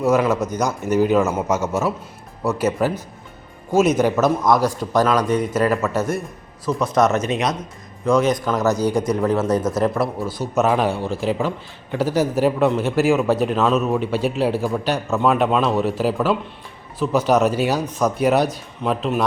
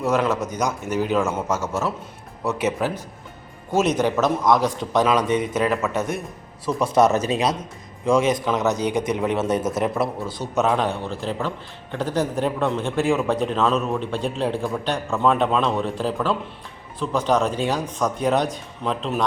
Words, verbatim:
விவரங்களை பற்றி தான் இந்த வீடியோவில் நம்ம பார்க்க போகிறோம். ஓகே ஃப்ரெண்ட்ஸ், கூலி திரைப்படம் ஆகஸ்ட் பதினாலாம் தேதி திரையிடப்பட்டது. சூப்பர் ஸ்டார் ரஜினிகாந்த், யோகேஷ் கனகராஜ் இயக்கத்தில் வெளிவந்த இந்த திரைப்படம் ஒரு சூப்பரான ஒரு திரைப்படம். கிட்டத்தட்ட இந்த திரைப்படம் மிகப்பெரிய ஒரு பட்ஜெட், நானூறு கோடி பட்ஜெட்டில் எடுக்கப்பட்ட பிரம்மாண்டமான ஒரு திரைப்படம். சூப்பர் ஸ்டார் ரஜினிகாந்த், சத்யராஜ் மற்றும்